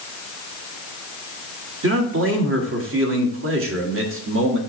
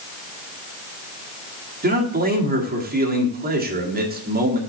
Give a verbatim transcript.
Do not blame her for feeling pleasure amidst moments